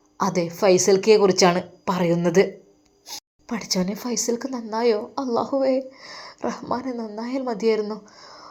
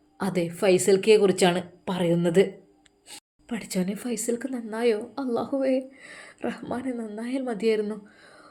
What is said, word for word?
അതെ, ഫൈസൽക്കയെ കുറിച്ചാണ് പറയുന്നത്. പഠിച്ചവനെ, ഫൈസൽക്ക് നന്നായോ? അള്ളാഹുവേ, റഹ്മാനെ, നന്നായാൽ മതിയായിരുന്നു.